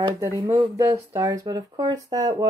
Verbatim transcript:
That he moved the stars, but of course that was